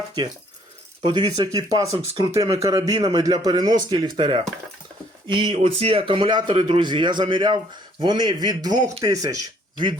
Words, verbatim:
Подивіться, який пасок з крутими карабінами для переноски ліхтаря. І оці акумулятори, друзі, я заміряв, вони від двох тисяч, від